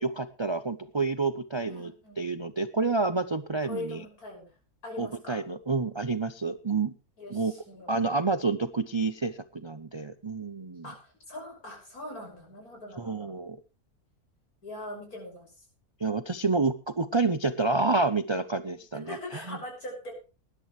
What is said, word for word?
よかったら、本当ホイールオブタイムってうんうん。いうので、これは Amazon プライホイールオブムにタイム。ありオますか？ブタイム、うん、あります。うん、よし、もう、あの、今。Amazon 独自制作なんで、うん、あ、そう、あ、そうなんだ。なるほど、なるほど。そう。いやー、見てみます。いや、私もうっか、うっかり見ちゃったら、ああーみたいな感じでしたね。ハマっちゃって。